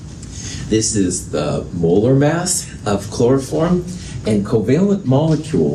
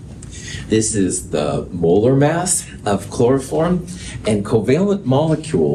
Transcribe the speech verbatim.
This is the molar mass of chloroform, and covalent molecules